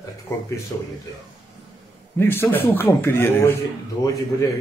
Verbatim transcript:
At kompli solite. Nisu se uklopili. Dođi, dođi, bude